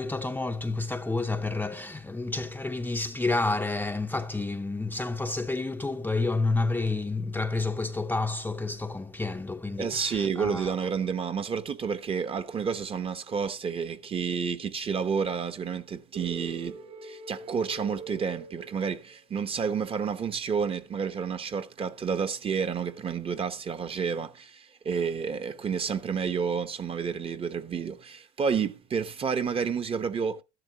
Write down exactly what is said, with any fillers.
aiutato molto in questa cosa per ehm, cercarmi di ispirare. Infatti, se non fosse per YouTube, io non avrei intrapreso questo passo che sto compiendo. Quindi, Eh sì, quello ti dà una ah, grande mano, ma soprattutto perché alcune cose sono nascoste che chi, chi ci lavora sicuramente ti, ti accorcia molto i tempi, perché magari non sai come fare una funzione, magari c'era una shortcut da tastiera, no, che premendo due tasti la faceva, e quindi è sempre meglio, insomma, vederli due o tre video. Poi per fare magari musica proprio